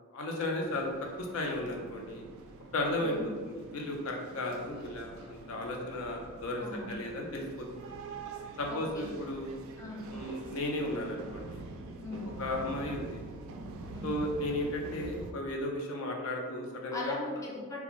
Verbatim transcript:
ఆలోచన అనేది చాలా తక్కువ స్థాయిలో ఉందనుకోండి. అప్పుడు అర్థమైపోతుంది. వీళ్ళు కరెక్ట్ కాదు. వీళ్ళ అంత ఆలోచన ధోరణి సరిగ్గా లేదని తెలిసిపోతుంది. సపోజ్ ఇప్పుడు హ్మ్. నేనే ఉన్నాననుకోండి. హ్మ్. ఒక అమ్మాయి ఉంది. సో, నేనేంటంటే ఒక ఏదో విషయం మాట్లాడుతూ సడెన్‌గా అలా ఎప్పటి